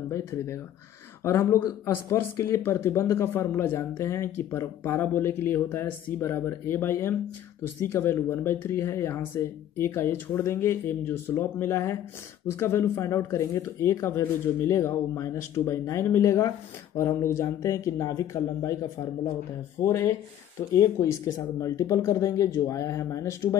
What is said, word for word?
By three देगा। और हम लोग स्पर्श के लिए प्रतिबंध का फार्मूला जानते हैं कि पर पाराबोले के लिए होता है सी बराबर ए बाई एम, तो सी का वैल्यू वन बाई थ्री है, यहाँ से ए का ए छोड़ देंगे, एम जो स्लोप मिला है उसका वैल्यू फाइंड आउट करेंगे तो ए का वैल्यू जो मिलेगा वो माइनस टू बाई नाइन मिलेगा। और हम लोग जानते हैं कि नाभिक का लंबाई का फार्मूला होता है फोर ए, तो ए को इसके साथ मल्टीपल कर देंगे जो आया है माइनस टू बाई